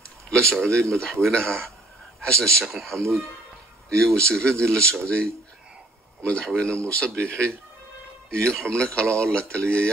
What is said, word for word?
la socday madaxweynaha xasan sheekh maxamuud iyo wasiiradii la socday madaxweyne Muuse Biixi iyo xubno kale oo la taliyay